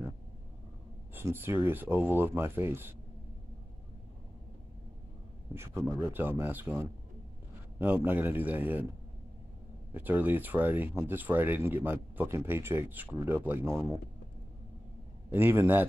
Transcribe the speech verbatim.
some serious oval of my face. I should put my reptile mask on. Nope, not gonna do that yet. It's early, it's Friday. On this Friday, I didn't get my fucking paycheck screwed up like normal. And even that